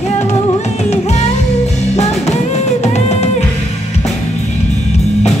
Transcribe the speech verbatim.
(no speech)